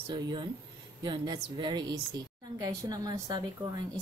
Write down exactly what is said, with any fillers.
So, yun. Yun, that's very easy. Lang guys, yun ang masasabi ko. Ang